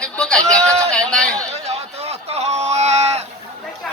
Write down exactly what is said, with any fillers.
Những bức ảnh đẹp nhất trong ngày hôm nay.